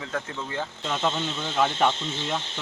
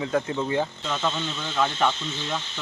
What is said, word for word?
मिळतात ते बघूया. तर आता आपण बघा गाडी टाकून घेऊया.